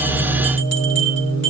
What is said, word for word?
(no speech)